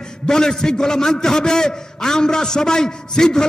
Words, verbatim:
দলের শৃঙ্খলা মানতে হবে। আমরা সবাই শৃঙ্খলা